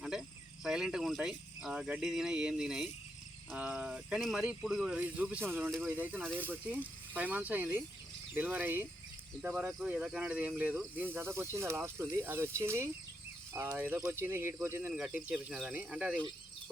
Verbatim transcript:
అంటే సైలెంట్గా ఉంటాయి, గడ్డి తినాయి, ఏం తినాయి. కానీ మరి ఇప్పుడు చూపిస్తాను చూడండి. ఇదైతే నా దగ్గరకు వచ్చి ఫైవ్ మంత్స్ అయింది డెలివరీ అయ్యి, ఇంతవరకు ఎదకనేది ఏం లేదు. దీని జతకు వచ్చింది లాస్ట్ ఉంది, అది వచ్చింది ఎదకొచ్చింది, హీట్కి వచ్చింది, నేను గట్టికి చేపించిన దాన్ని. అంటే అది